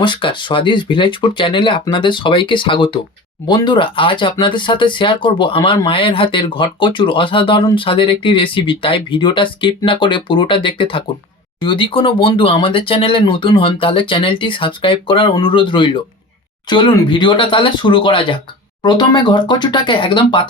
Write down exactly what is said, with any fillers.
নমস্কার, স্বাদিষ্ট village food চ্যানেলে আপনাদের সবাইকে স্বাগত। বন্ধুরা, আজ আপনাদের সাথে শেয়ার করব আমার মায়ের হাতের ঘটকচুর অসাধারণ স্বাদের একটি রেসিপি, তাই ভিডিওটা স্কিপ না করে পুরোটা দেখতে থাকুন। যদি কোনো বন্ধু আমাদের চ্যানেলে নতুন হন তাহলে চ্যানেলটি সাবস্ক্রাইব করার অনুরোধ রইল। চলুন ভিডিওটা তাহলে শুরু করা যাক। প্রথমে ঘটকচুটাকে একদম পাতলা